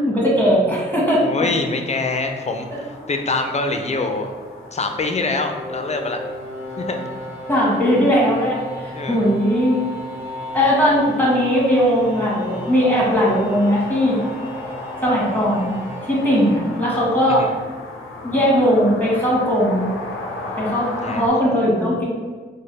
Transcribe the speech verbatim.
ไม่ใช่แกอุ้ยไม่แกผมติดตามเกาหลีอยู่สามปีที่แล้วแล้วเลิกไปแล้วสามปีที่แล้วเลยหุยเออตอนตอนนี้มีวงหลังมีแอบหลายวงนะที่สมัยก่อนที่ติ่งแล้วเขาก็แยกวงไปเข้ากรมไปเข้าเพราะคนเกาหลีต้องติด